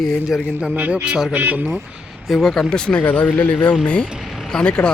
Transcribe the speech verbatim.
ఏం జరిగింది అన్నది ఒకసారి కనుక్కుందాం. ఇవిగా కనిపిస్తున్నాయి కదా, విల్లులు ఇవే ఉన్నాయి. కానీ ఇక్కడ